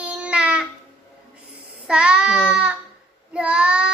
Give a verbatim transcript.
Sa